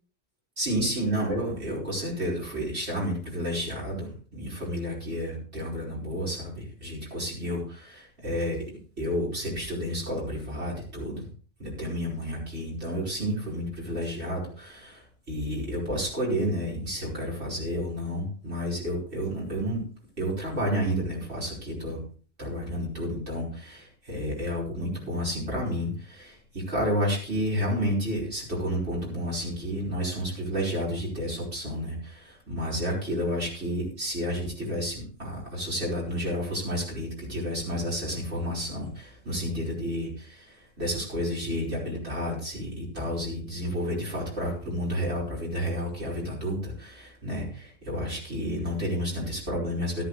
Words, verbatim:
Sim, sim, não, eu, eu com certeza fui extremamente privilegiado. Minha família aqui é, tem uma grana boa, sabe? A gente conseguiu. é, eu sempre estudei em escola privada e tudo. Ainda tenho minha mãe aqui, então eu sim fui muito privilegiado. E eu posso escolher, né, se eu quero fazer ou não, mas eu, eu, não, eu, não, eu trabalho ainda, né? Faço aqui, tô trabalhando e tudo, então é, é algo muito bom assim pra mim. E, cara, eu acho que realmente você tocou num ponto bom, assim, que nós somos privilegiados de ter essa opção, né? Mas é aquilo, eu acho que se a gente tivesse, a, a sociedade no geral fosse mais crítica, e tivesse mais acesso à informação, no sentido de dessas coisas de, de habilidades e, e tal, e desenvolver de fato para o mundo real, para a vida real, que é a vida adulta, né? Eu acho que não teríamos tanto esse problema e as